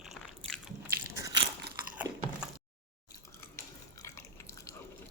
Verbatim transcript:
(no speech)